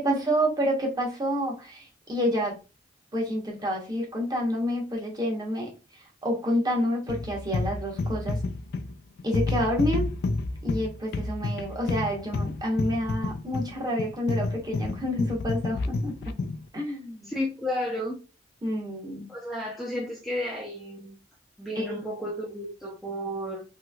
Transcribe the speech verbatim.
pasó? ¿Pero qué pasó? Y ella pues intentaba seguir contándome, pues leyéndome o contándome porque hacía las dos cosas y se quedaba dormida. Y pues eso me, o sea, yo, a mí me daba mucha rabia cuando era pequeña cuando eso pasaba. Sí, claro. Mm, O sea, tú sientes que de ahí vino un eh, poco tu gusto por